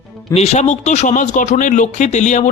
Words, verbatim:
নেশামুক্ত সমাজ গঠনের লক্ষ্যে তেলিয়ামুড়া